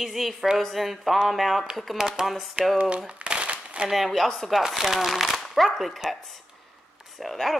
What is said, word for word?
Easy, frozen, thaw them out, cook them up on the stove. And then we also got some broccoli cuts. So that'll